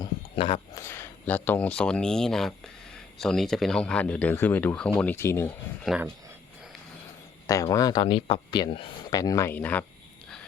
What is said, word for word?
นะครับแล้วตรงโซนนี้นะครับโซนนี้จะเป็นห้องพระเดี๋ยวเดินขึ้นไปดูข้างบนอีกทีหนึ่งนะครับแต่ว่าตอนนี้ปรับเปลี่ยนแปลนใหม่นะครับ